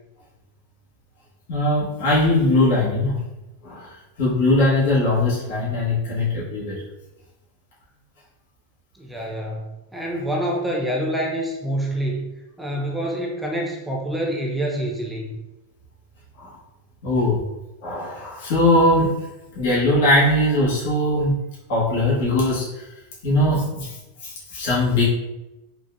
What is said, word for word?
Uh, I use Blue Line, you know. So Blue Line is the longest line and it connects everywhere. Yeah, yeah. And one of the yellow line is mostly uh, because it connects popular areas easily. Oh, so Yellow Line is also popular because you know some big